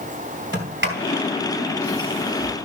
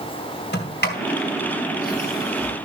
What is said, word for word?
(no speech)